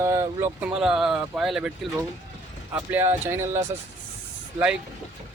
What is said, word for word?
Blog तुम्हाला पाहायला भेटतील भाऊ. आपल्या चॅनलला असं लाईक